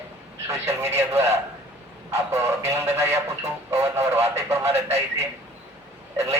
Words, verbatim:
Social media દ્વારા આપ અભિનંદન આપ્યું છું, અવારનવાર વાતે પણ મારે થાય છે. એટલે